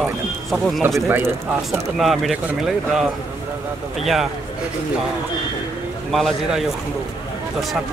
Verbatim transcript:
सबैको नमस्ते सम्पूर्ण मिडियाकर्मीलाई र यहाँ मालाजी र यो हाम्रो